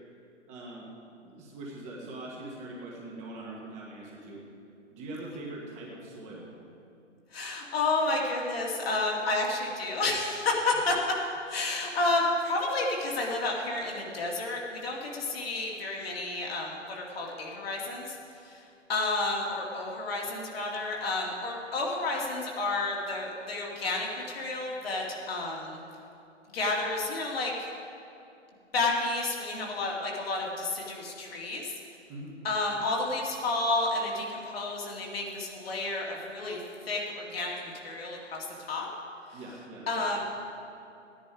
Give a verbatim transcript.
Um, which is a, so I'll ask you this nerdy question that no one on earth would have an answer to. Do you have a favorite type of soil? Oh my goodness, um, I actually do. um, probably because I live out here in the desert. We don't get to see very many um, what are called A horizons, um, or O horizons rather. Um, or O horizons are the, the organic material that um, gathers, you know, like back east when you have a lot of, like a lot of deciduous trees. Mm-hmm. um, all the leaves fall and they decompose and they make this layer of really thick organic material across the top. Yeah, yeah. Um,